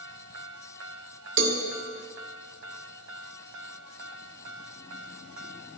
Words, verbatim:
(no speech)